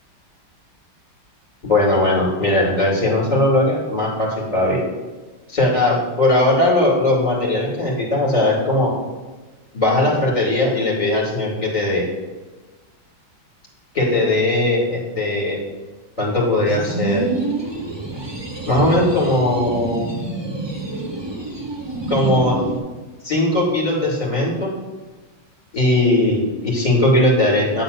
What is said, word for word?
Bueno, bueno, mira, entonces si es un solo bloque, más fácil todavía. O sea, por ahora lo- los materiales que necesitas, o sea, es como vas a la ferretería y le pides al señor que te dé, que te dé, este, ¿cuánto podría ser? Más o menos como, como cinco kilos de cemento y, y cinco kilos de arena.